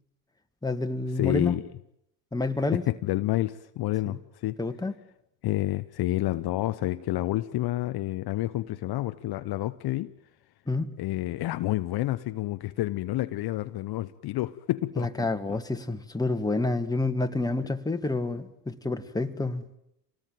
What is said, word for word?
¿La del Moreno? Sí, ¿La Miles Morales? del Miles Sí. Moreno, ¿Te sí. gusta? Eh, sí, las dos, es que la última eh, a mí me dejó impresionado porque la, la dos que vi ¿Mm? eh, era muy buena, así como que terminó, la quería ver de nuevo al tiro. La cagó, sí, son súper buenas. Yo no, no tenía mucha fe, pero es que perfecto.